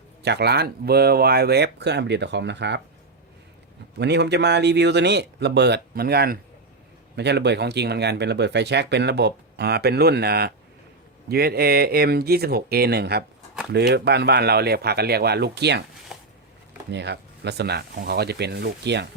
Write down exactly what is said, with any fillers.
จากร้าน เวอร์ ไวด์ เว็บ เครื่อง อันเดรอยด์ ดอท คอม นะครับวันนี้ผมจะมารีวิวตัวนี้ระเบิดเหมือนกันไม่ใช่ระเบิดของจริงเหมือนกันเป็นระเบิดไฟแช็กเป็นระบบอ่าเป็นรุ่นอ่า ยู เอส เอ เอ็ม ยี่สิบหก เอ หนึ่ง ครับหรือบ้านบ้านเราเรียกพากันเรียกว่าลูกเกี้ยงนี่ครับลักษณะของเขาก็จะเป็นลูกเกี้ยง